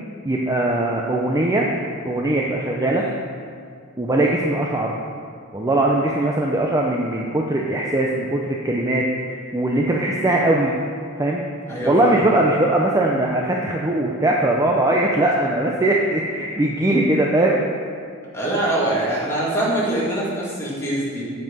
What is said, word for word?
يبقى اغنيه اغنيه تبقى شغاله وبلاقي جسمي اشعر، والله العظيم جسمي مثلا بيقشعر من من كتر الاحساس، من كتر الكلمات واللي انت بتحسها قوي، فاهم؟ أيوة. والله مش ببقى مش ببقى مثلا اخدت خازوق وبتاع فبقعد اعيط، لا انا بس بيجيلي كده، فاهم؟ لا هو انا فاهمك لان انا في نفس الكيس دي.